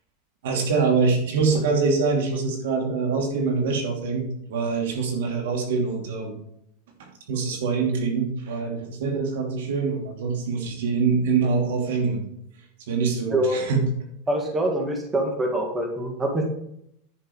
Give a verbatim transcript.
Alles klar, aber ich, ich muss ganz ehrlich sein, ich muss jetzt gerade äh, rausgehen, meine Wäsche aufhängen, weil ich musste nachher rausgehen und ähm, ich muss es vorher hinkriegen, weil das Wetter ist gerade so schön und ansonsten muss ich die innen, innen auch aufhängen und das wäre nicht so gut. Ja, alles klar, dann will ich dich gar nicht weiter aufhalten. Hat mich